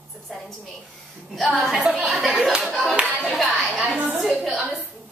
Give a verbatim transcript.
It's upsetting to me. Uh, has to be that you're a magic guy. I'm just, I'm just